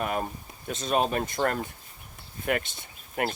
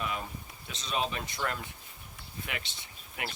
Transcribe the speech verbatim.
Um, this has all been trimmed, fixed, things